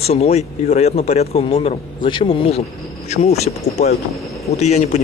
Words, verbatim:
ценой и, вероятно, порядковым номером. Зачем он нужен? Почему его все покупают? Вот и я не понимаю.